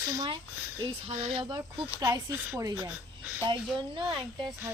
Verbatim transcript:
সময় এই সাদা জামার খুব ক্রাইসিস পড়ে যায়, তাই জন্য একটা